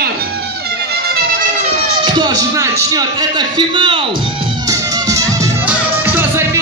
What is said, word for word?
Кто же начнет? Это финал!